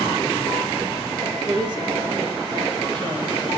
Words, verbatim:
Crazy.